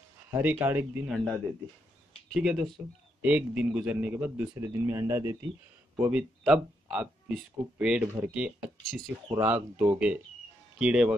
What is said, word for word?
हर एक आठ एक दिन अंडा देती। ठीक है दोस्तों, एक दिन गुजरने के बाद दूसरे दिन में अंडा देती, वो भी तब आप इसको पेट भर के अच्छी सी खुराक दोगे, कीड़े